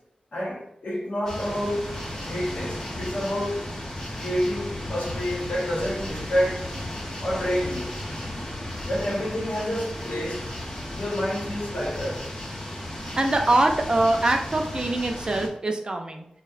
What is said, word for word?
And it's not about neatness, it's about creating a space that doesn't distract or drain you. When everything has a place, your mind feels lighter. And the art uh, act of cleaning itself is calming.